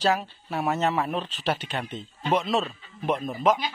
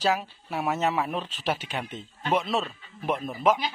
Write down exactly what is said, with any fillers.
yang namanya Mak Nur sudah diganti. Mbok Nur, Mbok Nur, Mbok.